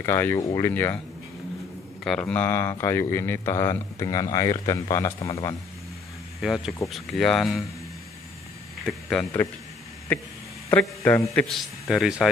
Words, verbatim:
kayu ulin ya, karena kayu ini tahan dengan air dan panas teman-teman. Ya cukup sekian tik dan trip tik trik dan tips dari saya.